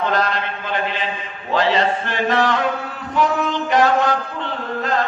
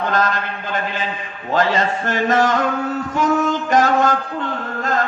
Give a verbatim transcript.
আলামিন বলে দিলেন ওয়ায়াসনাউল ফুলকা ওয়া কুল্লা